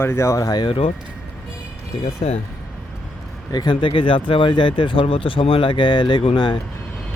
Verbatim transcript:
বাড়ি যাওয়ার highway road, ঠিক আছে। এখান থেকে যাত্রাবাড়ি যাইতে সর্বোচ্চ সময় লাগে লেগুনায়